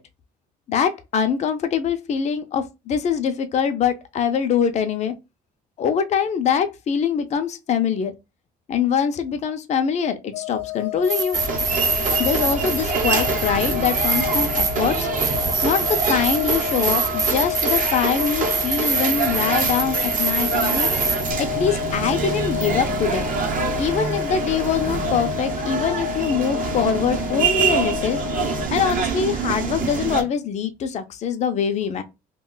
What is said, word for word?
That uncomfortable feeling of this is difficult, but I will do it anyway. Over time, that feeling becomes familiar. And once it becomes familiar, it stops controlling you. There's also this quiet pride that comes from efforts, not the kind you show off, just the kind you feel when you lie down at night and think, at least I didn't give up today. Even if the day was not perfect, even if you moved forward only a little, and honestly, hard work doesn't always lead to success the way we imagine.